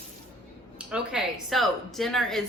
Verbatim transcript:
Okay, so dinner is